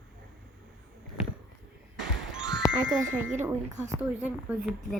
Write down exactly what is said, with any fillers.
Arkadaşlar yine oyun kastı, o yüzden özür dilerim.